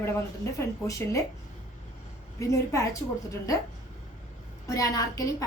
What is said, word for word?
ഇവിടെ വന്നിട്ടുണ്ട് ഫ്രണ്ട് പോർഷനിൽ. പിന്നെ ഒരു പാച്ച് കൊടുത്തിട്ടുണ്ട്, ഒരു അനാർക്കലി